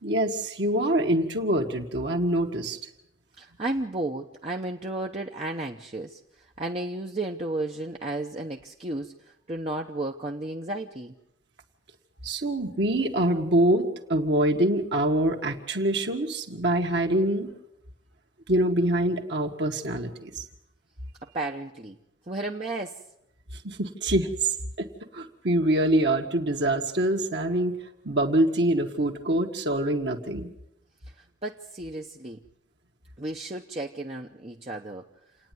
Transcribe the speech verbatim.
Yes, you are introverted though, I've noticed. I'm both. I'm introverted and anxious, and I use the introversion as an excuse to not work on the anxiety. So we are both avoiding our actual issues by hiding, you know, behind our personalities. Apparently. We're a mess. Yes, we really are two disasters having bubble tea in a food court, solving nothing. But seriously, we should check in on each other.